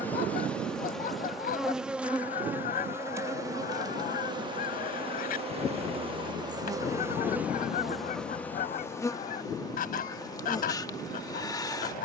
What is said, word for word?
(no speech)